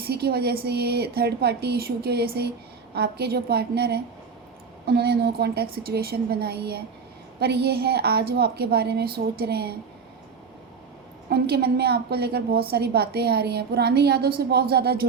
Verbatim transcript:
इसी की वजह से, ये थर्ड पार्टी इशू की वजह से ही आपके जो पार्टनर हैं उन्होंने नो कॉन्टैक्ट सिचुएशन बनाई है। पर ये है, आज वो आपके बारे में सोच रहे हैं, उनके मन में आपको लेकर बहुत सारी बातें आ रही हैं, पुरानी यादों से बहुत ज़्यादा जुड़